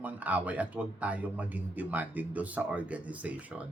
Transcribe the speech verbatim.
mang away at huwag tayong maging demanding doon sa organization.